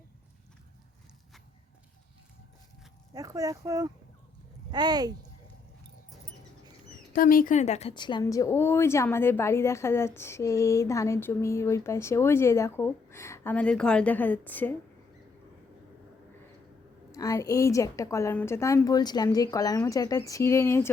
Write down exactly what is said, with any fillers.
দেখো দেখো এই তো আমি এখানে দেখাচ্ছিলাম যে ওই যে আমাদের বাড়ি দেখা যাচ্ছে, ধানের জমি ওই পাশে, ওই যে দেখো আমাদের ঘর দেখা যাচ্ছে, আর এই যে একটা কলার মোচা। তো আমি বলছিলাম যে কলার মোচা একটা ছিঁড়ে নিয়ে